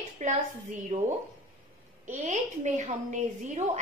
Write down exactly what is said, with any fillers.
eight plus zero, eight में हमने zero